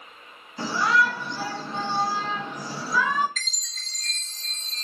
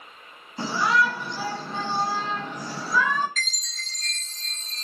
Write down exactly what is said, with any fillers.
(no speech)